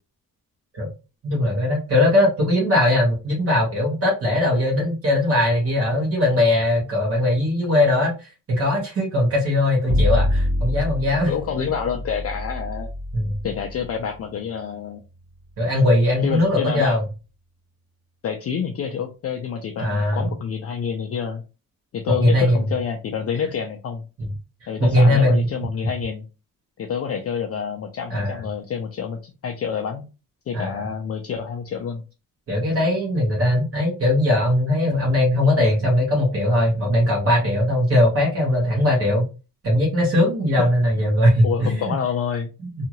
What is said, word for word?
Rồi, nói chung là cái đó kiểu đó, cái đó tôi có dính vào nha, dính vào kiểu Tết lễ đâu chơi đánh chơi đánh bài này kia ở với bạn bè, cỡ bạn bè với, với quê đó thì có chứ còn casino thì tôi chịu à, không dám không dám. Tôi cũng không dính vào luôn, kể cả Ừ. kể cả chơi bài bạc mà kiểu như là Rồi ăn quỳ ăn khi uống mà nước rồi khi có mà chơi mà không? giải trí này kia thì ok, nhưng mà chỉ cần có À, một nghìn hai nghìn này kia thì một tôi nghìn tuyệt hai đối không nghìn chơi nha, chỉ cần giấy nước tiền này không. Ừ. Tại vì tôi Một nghìn sợ hai nếu mà như mình. chơi một nghìn hai nghìn thì tôi có thể chơi được uh, một trăm hai trăm, À, rồi chơi một triệu một hai triệu rồi bắn, chơi cả à, mười triệu hai mươi triệu luôn. kiểu cái đấy thì người ta ấy kiểu bây giờ ông thấy ông đang không có tiền, xong đấy có một triệu thôi mà ông đang cần ba triệu, ông chơi một phát cái ông lên thẳng ba triệu, cảm giác nó sướng gì đâu nên là nhiều người. Ôi không có đâu ông ơi.